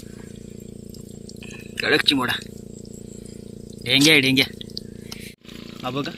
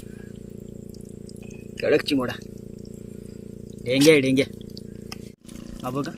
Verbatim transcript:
कडक चिमोडा, डेंगे आहे डेंगे. हा बघा